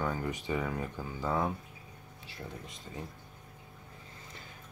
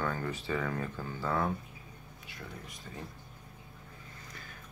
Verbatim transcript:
Hemen gösterelim yakından. Şöyle göstereyim.